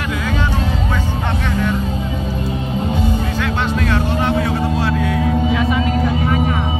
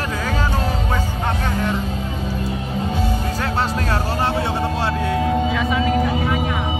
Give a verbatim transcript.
Pas ning Hartono aku ya ketemu Adi. Biasane iki nanya.